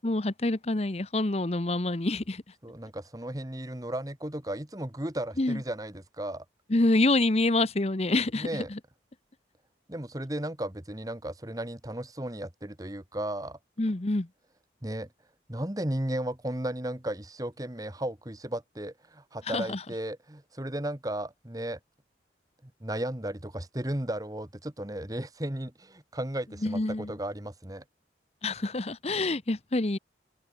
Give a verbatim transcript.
もう働かないで本能のままに。そう、なんかその辺にいる野良猫とか、いつもぐうたらしてるじゃないですか。うん、ように見えますよね。ねえ。でもそれでなんか別になんかそれなりに楽しそうにやってるというか、うんうん。ね、なんで人間はこんなになんか一生懸命歯を食いしばって働いて、それでなんかね、悩んだりとかしてるんだろうってちょっとね、冷静に考えてしまったこね。とがありますね。やっぱり